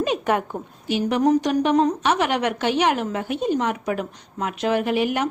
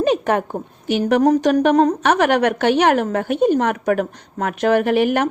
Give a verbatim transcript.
உன்னை காக்கும். இன்பமும் துன்பமும் அவரவர் கையாளும் வகையில் மாறுபடும். மற்றவர்கள் எல்லாம்